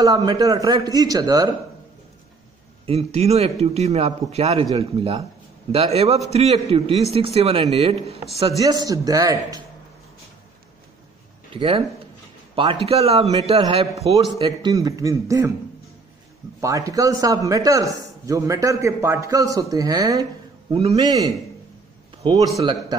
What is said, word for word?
Metal attract each other. इन तीनों activity में आपको क्या रिजल्ट मिला? The above three activity six seven and eight suggest that, ठीक है, particle of matter have force acting between them. Particles of matters, जो matter के particles होते हैं उनमें फोर्स लगता